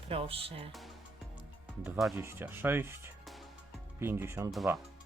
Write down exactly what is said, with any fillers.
Proszę. dwadzieścia sześć, pięćdziesiąt dwa.